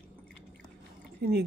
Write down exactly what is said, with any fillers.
And you